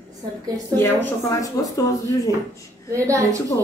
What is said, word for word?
Sabe que e é um chocolate gostoso, viu, gente? Verdade. Muito bom.